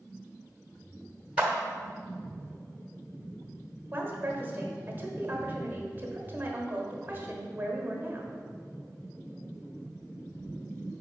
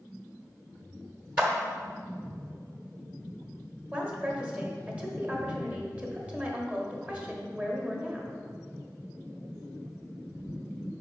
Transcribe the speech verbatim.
Whilst breakfasting, I took the opportunity to put to my uncle the question where we were now.